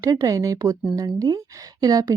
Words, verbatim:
Drain అయిపోతుందండి. ఇలా